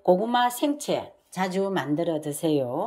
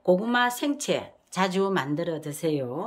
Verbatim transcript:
고구마 생채 자주 만들어 드세요.